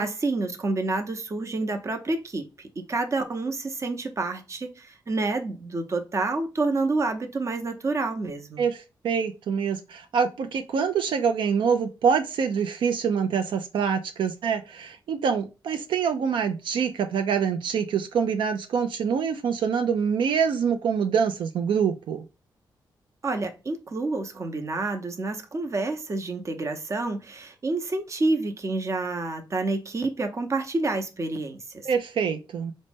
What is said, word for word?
Assim, os combinados surgem da própria equipe e cada um se sente parte, né, do total, tornando o hábito mais natural mesmo. Perfeito mesmo. Ah, porque quando chega alguém novo, pode ser difícil manter essas práticas, né? Então, mas tem alguma dica para garantir que os combinados continuem funcionando mesmo com mudanças no grupo? Olha, inclua os combinados nas conversas de integração e incentive quem já está na equipe a compartilhar experiências. Perfeito.